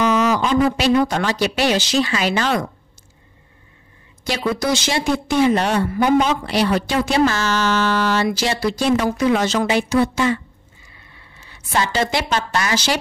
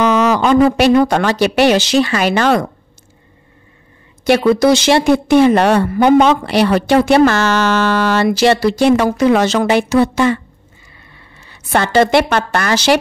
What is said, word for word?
ông nó bên nó tao nó chỉ bé ở xí hài nó chỉ của tôi sẽ thiệt tiền là món món em hỏi châu thế mà giờ tụi trên đông tư lò trong đây thua ta xả tơ tép bà ta xếp